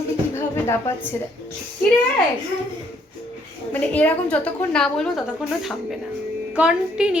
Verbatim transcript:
কিভাবে ডাপাচ্ছে কি রে, মানে এরকম যতক্ষণ না বলবো ততক্ষণ থামবে না, কন্টিনিউ